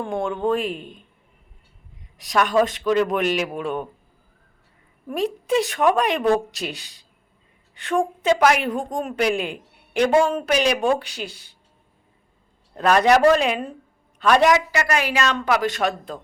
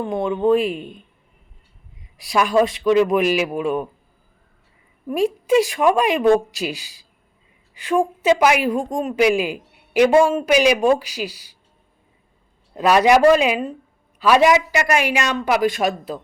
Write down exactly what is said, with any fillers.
মরবই, সাহস করে বললে বুড়ো। মিথ্যে সবাই বকছিস, শুঁকতে পারি হুকুম পেলে এবং পেলে বকশিস। রাজা বলেন, হাজার টাকা ইনাম পাবে সদ্য।